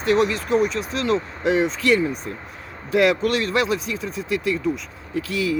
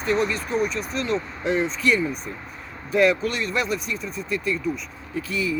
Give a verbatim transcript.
Його військову частину в Кельменці, де коли відвезли всіх тридцяти тих душ, які